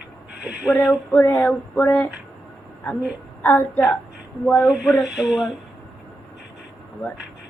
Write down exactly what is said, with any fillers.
উপরে উপরে উপরে আমি আলটা ওয়ার উপরে একটা ওয়াল আবার